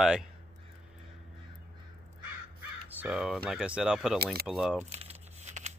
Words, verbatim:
So, like I said, I'll put a link below.